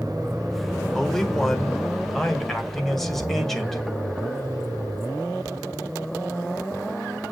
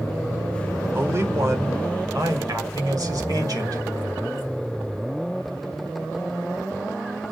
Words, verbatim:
Only one. I'm acting as his agent.